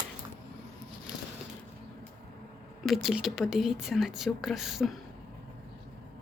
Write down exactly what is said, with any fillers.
Ви тільки подивіться на цю красу.